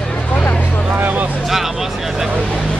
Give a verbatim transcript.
Daher mach's. Daher mach's, ja, danke.